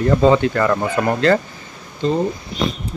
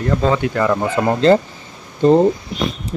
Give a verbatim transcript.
यह बहुत ही प्यारा मौसम हो गया। तो